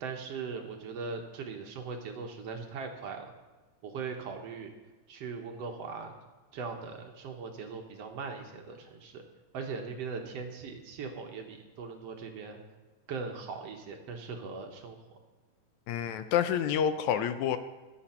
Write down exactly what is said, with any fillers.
但是我觉得这里的生活节奏实在是太快了，我会考虑去温哥华这样的生活节奏比较慢一些的城市，而且那边的天气气候也比多伦多这边更好一些，更适合生活。嗯，但是你有考虑过